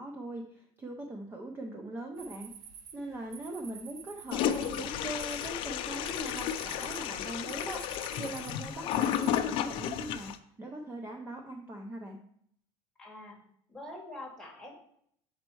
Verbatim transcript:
Có thôi, chưa có từng thử trên ruộng lớn đó bạn. Nên là nếu mà mình muốn kết hợp với củ kê với cây cối như rau cỏ mà bạn đang thấy đó, thì là mình nên bắt đầu như thế nào để có thể đảm bảo an toàn ha bạn? À, với rau cải